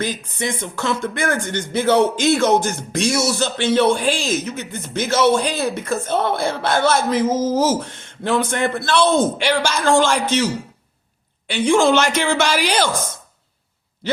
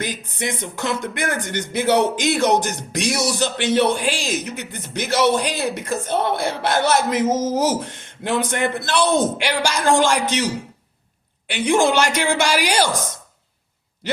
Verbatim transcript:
big sense of comfortability. This big old ego just builds up in your head. You get this big old head because, oh, everybody like me. Woo, woo, woo. You know what I'm saying? But no, everybody don't like you. And you don't like everybody else.